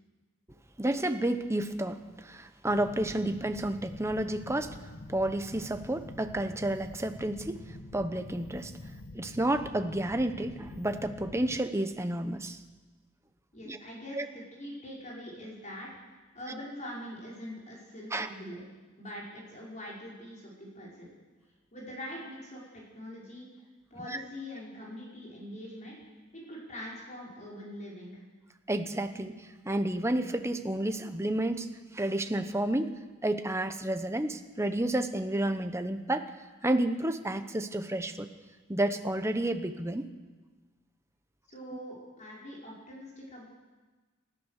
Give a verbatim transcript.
That's a big if thought. Adaptation depends on technology cost, policy support, a cultural acceptance, public interest. It's not a guaranteed, but the potential is enormous. Yes, I guess the key takeaway is that urban farming isn't a silver bullet, but it's a vital piece of the puzzle. With the right mix of technology, policy, and community engagement, it could transform urban living. Exactly. And even if it is only supplements traditional farming, it adds resilience, reduces environmental impact, and improves access to fresh food. That's already a big win. So, are we optimistic